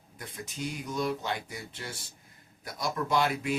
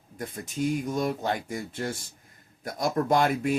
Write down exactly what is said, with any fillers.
the fatigue look, like the just the upper body being